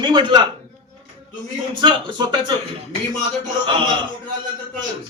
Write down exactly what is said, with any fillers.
मी म्हटला तुम्ही तुमचं स्वतःच मी माझं ठरवलं कळेल